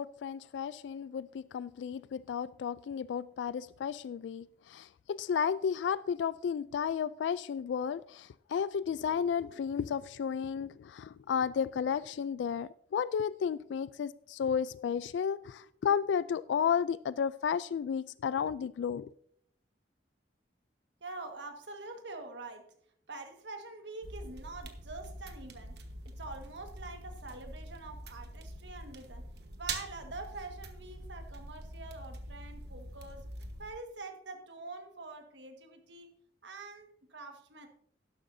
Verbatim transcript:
French fashion would be complete without talking about Paris Fashion Week. It's like the heartbeat of the entire fashion world. Every designer dreams of showing uh, their collection there. What do you think makes it so special compared to all the other fashion weeks around the globe? Yeah, absolutely you're right. Paris Fashion Week is not just an event, it's almost like a celebration of artistry and design. While other fashion weeks are commercial or trend focused, Paris sets the tone for creativity and craftsmanship.